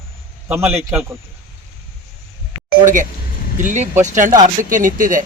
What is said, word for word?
ತಮ್ಮಲ್ಲಿ ಕೇಳ್ಕೊಳ್ತೀವಿ. ಕೊಡುಗೆ ಇಲ್ಲಿ ಬಸ್ ಸ್ಟ್ಯಾಂಡ್ ಅರ್ಧಕ್ಕೆ ನಿಂತಿದೆ,